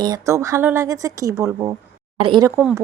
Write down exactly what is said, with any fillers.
এত ভালো লাগে যে কি বলবো। আর এরকম